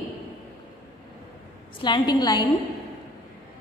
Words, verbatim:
slanting line